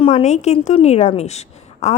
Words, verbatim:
মানেই কিন্তু নিরামিষ।